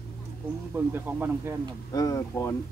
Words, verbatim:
ผมเบิ่งแต่ของบ้านหนองแคนครับเออก่อน